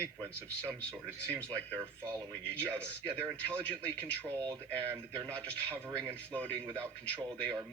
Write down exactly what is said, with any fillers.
sequence of some sort. It seems like they're following each yes. other. Yeah, they're intelligently controlled, and they're not just hovering and floating without control. They are